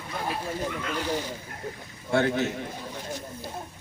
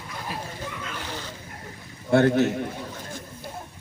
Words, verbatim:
వారికి